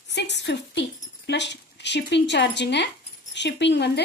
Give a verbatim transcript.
Six fifty plus shipping சார்ஜுங்க. Shipping வந்து